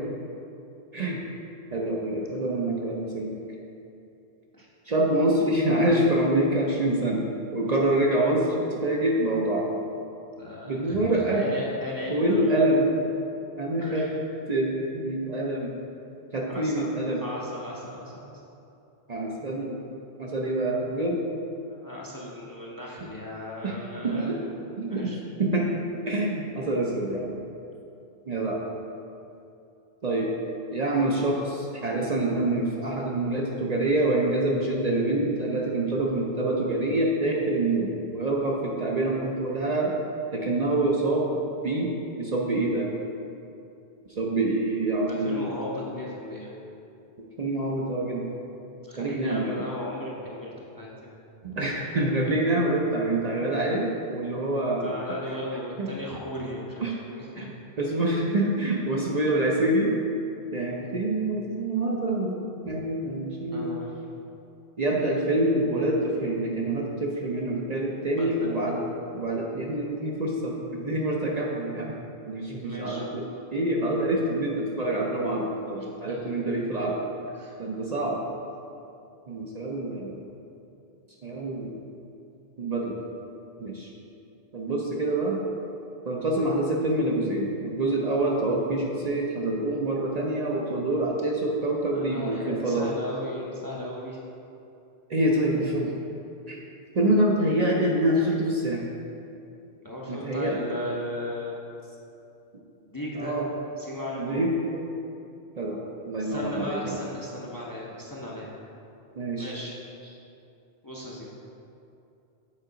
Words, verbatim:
حلو بجد، حلو منك يا سيبك. شاب مصري عاش في أمريكا عشرين سنة وقرر يرجع مصر، اتفاجئ بأوضاعها. بالورقة انا انا عرفت المعلومه دي. والقلم. أنا خدت القلم، خدتيني عسل القلم. عسل عسل عسل عسل. عسل. عسل إيه بقى أبيض؟ عسل النحل يا ولد. ماشي. عسل أسود يعني. جدع. طيب. يعمل شخص حارسا أمني في أحد المولات التجارية وينجذب بشدة لبنت التي تمتلك مكتبة تجارية داخل المول ويرغب في التعبير عن حبه لها، لكنه يصاب ب يصاب بإيه بقى؟ يصاب بإيه يا فيلم عم؟ هابط مية في المية. فيلم عبيط أوي جدا. خليك خليني نعمل اعمل، انا عمري ما كملته في حياتي. خليك نعمل أنت أنت غير عادي واللي هو تعالى لي يلا والتاني خوري ومش عارف ايه. اسمه واسمه إيه بالعسيري؟ يعني في وطن إحنا عايشين. اه. يبدأ الفيلم بولاد طفلين لكن هناك طفل منهم خال التاني بدلة. وبعد وبعد يا ابني اديني فرصة، اديني فرصة أكمل يعني. مش مش ماشي. عارف إيه إيه خلاص عرفت إن أنت بتتفرج على أفلام عربي، خلاص عرفت إن أنت ليك في العربي. ده أنت صعب. كان سؤال سؤال البدلة. ماشي. طب بص كده بقى. تنقسم أحداث الفيلم لجزئين، الجزء الأول تعود فيه شخصية حزلقوم مرة تانية وتدور أحداثه في كوكب اه، ريمو في حاجات دي الفضاء. سهلة أوي سهلة أوي دي. إيه طيب الفيلم؟ الفيلم ده متهيألي إن أنا دخلته في السينما. اللي هو الفيلم بتاع متهيألي. الديك ده، اه. سيما عليكم. دي كده. الله ينور استنى بقى، عليك يا عم. استنى استنى بقى عليا، استنى عليا. ماشي. ماشي. بص يا سيدي.